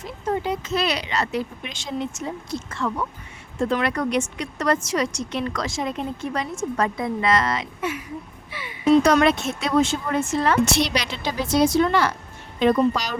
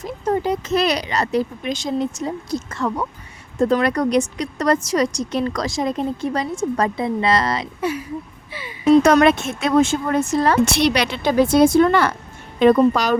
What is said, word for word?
তো এটা খেয়ে রাতের প্রিপারেশান নিচ্ছিলাম কী খাবো। তো তোমরা কেউ গেস্ট করতে পারছো চিকেন কষার এখানে কী বানিয়েছি, বাটার নান। কিন্তু আমরা খেতে বসে পড়েছিলাম, যেই ব্যাটারটা বেঁচে গেছিলো না, এরকম পাউডার